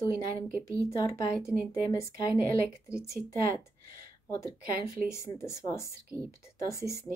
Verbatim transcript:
du in einem Gebiet arbeiten, in dem es keine Elektrizität oder kein fließendes Wasser gibt. Das ist nicht